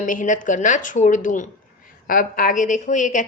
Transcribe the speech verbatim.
मेहनत करना छोड़ दूँ। अब आगे देखो ये क्या